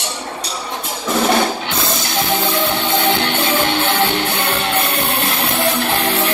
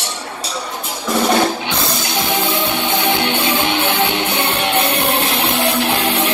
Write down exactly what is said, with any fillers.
(no speech)